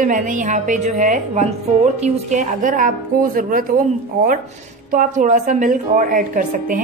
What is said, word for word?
मैंने यहाँ पे जो है वन फोर्थ यूज किया है। अगर आपको जरूरत हो और तो आप थोड़ा सा मिल्क और ऐड कर सकते हैं।